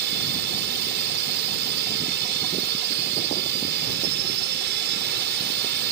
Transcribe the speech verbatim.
(no speech)